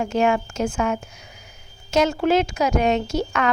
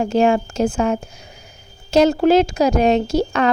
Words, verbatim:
आगे आपके साथ कैलकुलेट कर रहे हैं कि आप